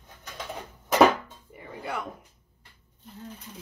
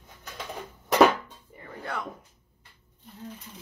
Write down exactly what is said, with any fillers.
There we go.